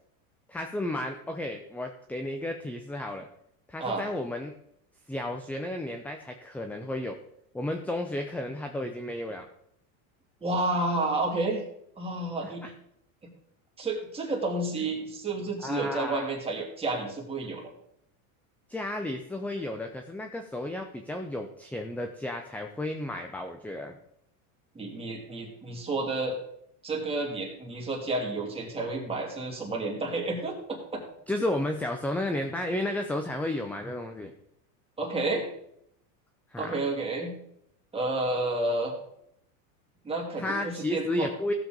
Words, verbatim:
它是蛮 OK， 我给你一个提示好了，它是在我们小学那个年代才可能会有，我们中学可能它都已经没有了。哇 ，OK 啊，你这这个东西是不是只有在外面才有，啊、家里是不会有的？家里是会有的，可是那个时候要比较有钱的家才会买吧，我觉得。你你你你说的这个年，你说家里有钱才会买是什么年代？就是我们小时候那个年代，因为那个时候才会有嘛，这东西。OK，OK OK， 呃，那它其实也不会。